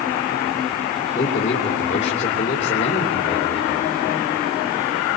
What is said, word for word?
We believe that the motions of the lips lend the body.